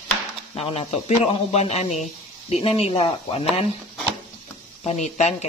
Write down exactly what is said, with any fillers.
Naon na to. Pero ang uban ani, di na nila kuanan panitan kay